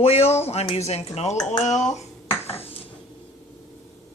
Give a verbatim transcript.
Oil, I'm using canola oil.